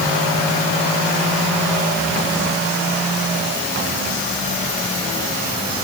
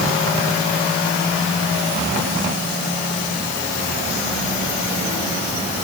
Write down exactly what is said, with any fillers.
(no speech)